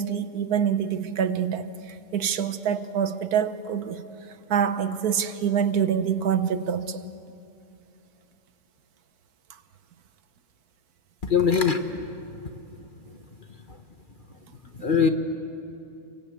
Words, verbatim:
even in the difficulty time. It shows that hospital could uh, exist even during the conflict also. क्यों नहीं? अरे